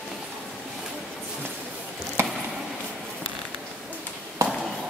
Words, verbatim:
(no speech)